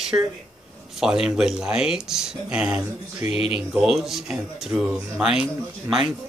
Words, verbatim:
falling with lights and creating goals, and through mind mind